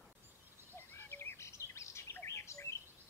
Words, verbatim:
(no speech)